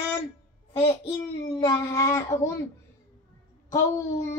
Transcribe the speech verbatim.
فإنهم قوم